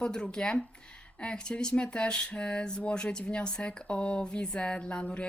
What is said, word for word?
Po drugie, chcieliśmy też złożyć wniosek o wizę dla Nuriego